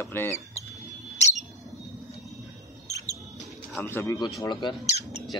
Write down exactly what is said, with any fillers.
अपने हम सभी को छोड़कर चले